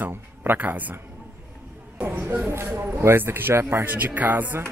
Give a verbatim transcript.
Não, pra casa. Essa daqui já é a parte de casa.